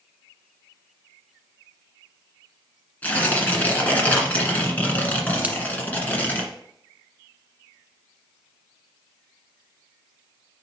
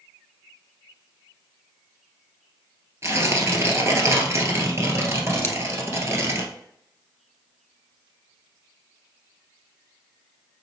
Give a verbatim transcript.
(no speech)